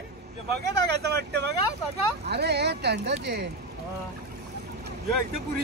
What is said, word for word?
बघा टाकायचं वाटतं बघा बघा. अरे थंडच आहे एकदम पुरी.